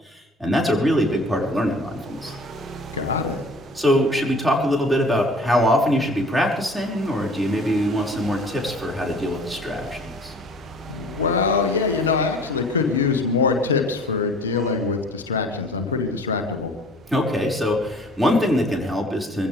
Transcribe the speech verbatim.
And that's a really big part of learning mindfulness. Got it. So, should we talk a little bit about how often you should be practicing, or do you maybe want some more tips for how to deal with distractions? Well, yeah, you know, I actually could use more tips for dealing with distractions. I'm pretty distractible. Okay, so one thing that can help is to